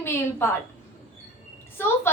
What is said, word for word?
male part. So